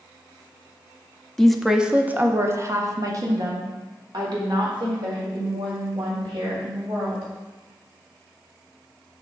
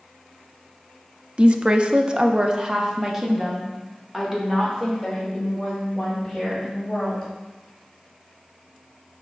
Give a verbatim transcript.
These bracelets are worth half my kingdom. I did not think there had been more than one pair in the world."